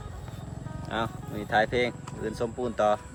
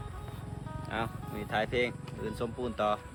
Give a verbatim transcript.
เอามีถ่ายเพลงอื่นสมปูนต่อ